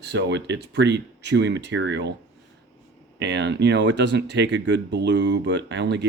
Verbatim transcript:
So it, it's pretty chewy material. And, you know, it doesn't take a good blue, but I only gave